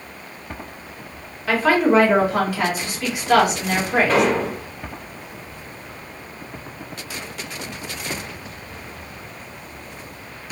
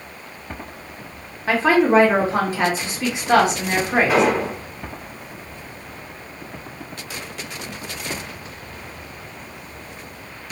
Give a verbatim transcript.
I find the writer upon cats who speaks thus in their praise.